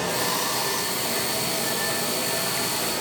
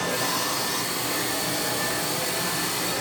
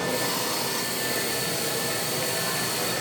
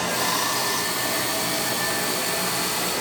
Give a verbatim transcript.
(no speech)